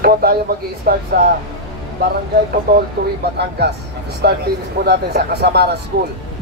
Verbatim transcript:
Po tayo mag-i-start sa Barangay Potol, Tui, Batangas. Start finish po natin sa Casamara School.